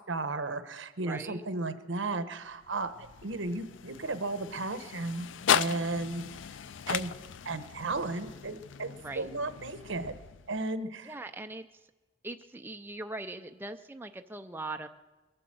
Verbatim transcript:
star or, you know, Right. something like that, uh, you know, you you could have all the passion and and and talent and and still Right. not make it. And Yeah, and it's it's y you're right, it it does seem like it's a lot of